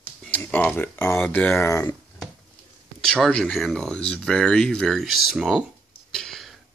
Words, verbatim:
of it. Uh, the charging handle is very, very small.